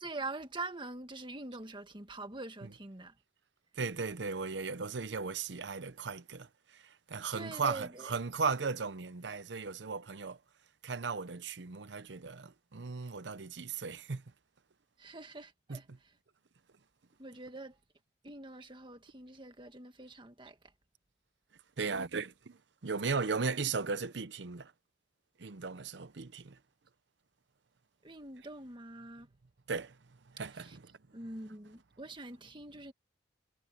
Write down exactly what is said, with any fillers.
对，然后是专门就是运动的时候听，跑步的时候听的。对对对，我也有，都是一些我喜爱的快歌，但横跨很横跨各种年代，所以有时我朋友看到我的曲目，他觉得，嗯，我到底几岁？我觉得运动的时候听这些歌真的非常带感。对呀、啊，对，有没有有没有一首歌是必听的？运动的时候必听的？运动吗？对。嗯，我喜欢听就是